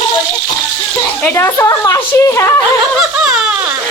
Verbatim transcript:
এটা হচ্ছে আমার মাসি। হ্যাঁ